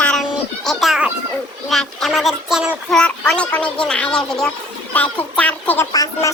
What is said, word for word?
কারণ এটা আমাদের চ্যানেল খোলার অনেক অনেক দিন আগের ভিডিও, প্রায় চার থেকে পাঁচ মাস